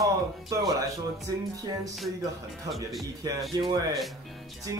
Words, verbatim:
作为我来说，今天是一个很特别的一天，因为今